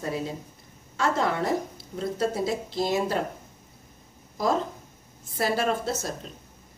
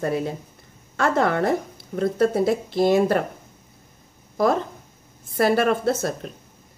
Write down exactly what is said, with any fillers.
അതാണ് വൃത്തത്തിന്റെ കേന്ദ്രം or centre of the circle.